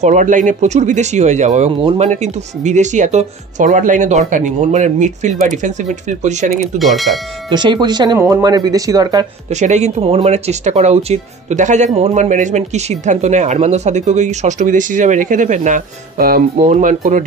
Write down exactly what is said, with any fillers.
Forward লাইনে প্রচুর বিদেশি হয়ে যাওয়া, এবং মোহনবাগানের কিন্তু বিদেশি এত ফরওয়ার্ড লাইনে দরকার নেই, মোহনবাগানের মিডফিল্ড বা ডিফেন্সিভ মিডফিল্ড পজিশনে কিন্তু দরকার। তো সেই পজিশনে মোহনবাগানের বিদেশি দরকার, তো সেটাই কিন্তু মোহনবাগানের চেষ্টা করা উচিত। তো দেখা যাক মোহনবাগান ম্যানেজমেন্ট কী সিদ্ধান্ত নেয়। আরমান্দো সাদিককে কি ষষ্ঠ বিদেশি হিসাবে রেখে দেবে, না মোহনবাগান কোনো